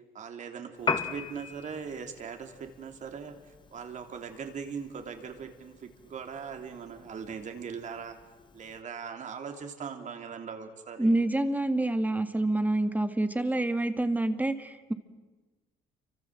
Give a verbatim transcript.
ఆళ్ళేదన్నా post పెట్టినా సరే, status పెట్టినా సరే, వాళ్ళు ఒక దగ్గర దిగి, ఇంకో దగ్గర పెట్టిన పిక్ కూడా అది మన ఆళ్ళు నిజంగెళ్లారా? లేదా? అని ఆలోచిస్తా ఉంటాం గదండీ ఒక్కొక్కసారి. నిజంగా అండి. అలా అసలు మనం ఇంకా ఫ్యూచర్‌లో ఏమైతుందంటే